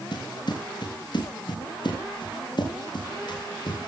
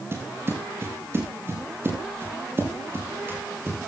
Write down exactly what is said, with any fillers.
(no speech)